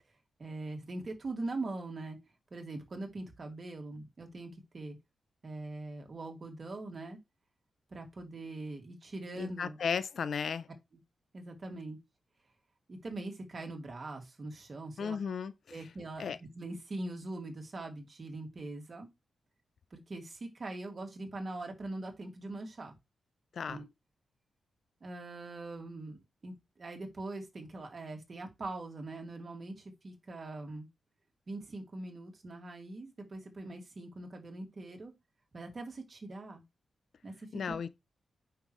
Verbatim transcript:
Eh, você tem que ter tudo na mão, né. Por exemplo, quando eu pinto o cabelo, eu tenho que ter, eh, o algodão, né, pra poder ir Pintar a tirando testa, né. exatamente. E também se cai no braço, no chão, sei lá, Uhum. eh, aquela É. aqueles lencinhos úmidos, sabe, de limpeza, porque se cair eu gosto de limpar na hora pra não dar tempo de manchar, né. Tá. Hã, en aí depois tem que la eh, tem a pausa, né, normalmente fica vinte e cinco minutos na raiz, depois você põe mais cinco no cabelo inteiro, mas até você tirar, né, você fica Não, e